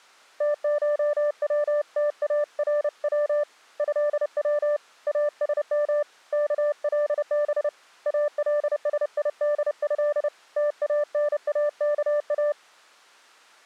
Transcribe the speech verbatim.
(no speech)